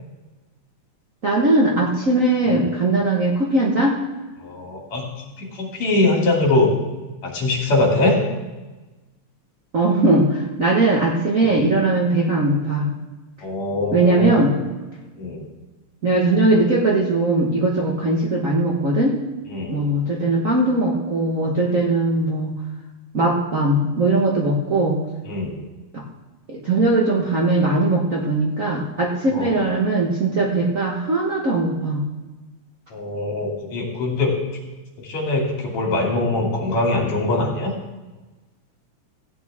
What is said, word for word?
나는 아침에 간단하게 커피 한 잔? 어, 아, 커피, 커피 한 잔으로 아침 식사가 돼? 어, 나는 아침에 일어나면 배가 안 고파. 어, 왜냐면 음, 내가 저녁에 늦게까지 좀 이것저것 간식을 많이 먹거든? 음, 뭐 어쩔 때는 빵도 먹고, 어쩔 때는 뭐 맛밤, 뭐 이런 것도 먹고, 음, 바- 저녁을 좀 밤에 많이 먹다 보니까 아침에 어, 일어나면 진짜 배가 하나도 안 고파. 어, 이, 근데 자기 전에 그렇게 뭘 많이 먹으면 건강에 안 좋은 건 아니야?